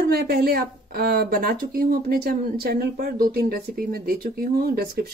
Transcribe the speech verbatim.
मैं पहले आप आ, बना चुकी हूँ अपने चैनल पर, दो तीन रेसिपी में दे चुकी हूँ, डिस्क्रिप्शन